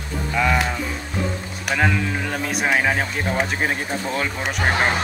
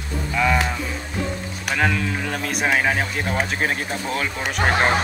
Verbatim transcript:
Um, sa tanan lamisa nga inani ako kita, wadyo ko nakita Bohol, puro Siargao.